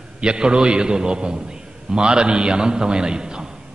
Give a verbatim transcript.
ఎక్కడో ఏదో లోపం ఉంది. మారని అనంతమైన యుద్ధం.